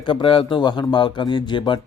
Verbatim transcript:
ਇੱਕ ਅਪ੍ਰੈਲ ਤੋਂ ਵਾਹਨ ਮਾਲਕਾਂ ਦੀਆਂ ਜੇਬਾਂ